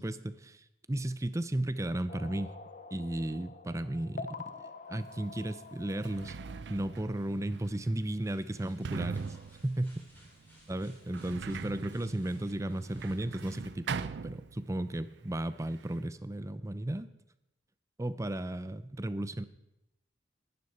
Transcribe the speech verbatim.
respuesta. Mis escritos siempre quedarán para mí y para mí, a quien quiera leerlos, no por una imposición divina de que se hagan populares. ¿Sabes? Entonces, pero creo que los inventos llegan a ser convenientes, no sé qué tipo, pero supongo que va para el progreso de la humanidad o para revolucionar.